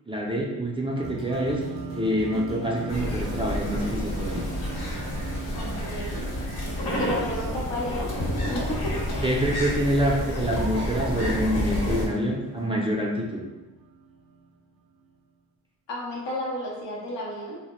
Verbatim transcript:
La D última que te queda es eh, motor, hace que el motor trabaje más eficientemente. ¿Qué efecto tiene la, la atmósfera sobre el movimiento de un avión a mayor altitud? Aumenta la velocidad del avión.